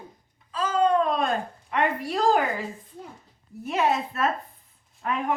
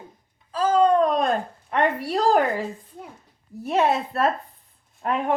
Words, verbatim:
Oh, our viewers. Yeah. Yes, that's, I hope.